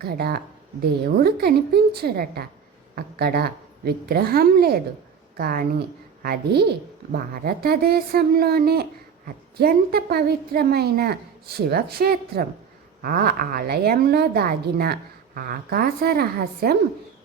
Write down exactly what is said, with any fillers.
అక్కడ దేవుడు కనిపించడట. అక్కడ విగ్రహం లేదు, కానీ అది భారతదేశంలోనే అత్యంత పవిత్రమైన శివక్షేత్రం. ఆ ఆలయంలో దాగిన ఆకాశ రహస్యం